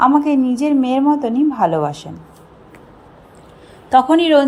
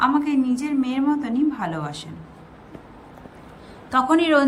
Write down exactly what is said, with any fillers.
আমাকে নিজের মেয়ের মতনই ভালোবাসেন। তখনই